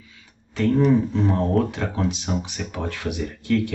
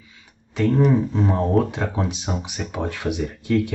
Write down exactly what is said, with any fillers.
Tem uma outra condição que você pode fazer aqui, que